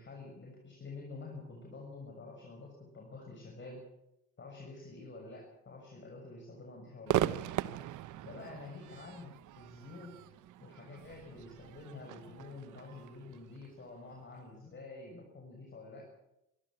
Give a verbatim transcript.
محل اللي انت تشتري منه مهما كنت ضامنه ما تعرفش نظافه الطباخ اللي شغال، ما تعرفش بيغسل ايده ولا لا، ما تعرفش الادوات اللي بيستخدمها نظيفه ولا لا. ده بقى ناهيك عن الزيوت والحاجات اللي بيستخدمها للدهون، نوع الزيوت نظيفه، نوعها عامل ازاي، اللحوم نظيفه ولا لا.